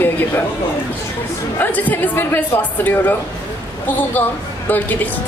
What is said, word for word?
gibi. Önce temiz bir bez bastırıyorum. Bulunan bölgedeki